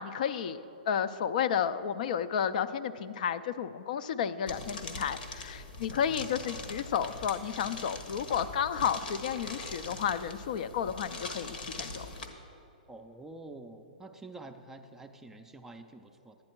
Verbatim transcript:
你可以呃所谓的我们有一个聊天的平台，就是我们公司的一个聊天平台，你可以就是举手说你想走，如果刚好时间允许的话，人数也够的话，你就可以提前走。哦，那听着还还挺还挺人性化，也挺不错的。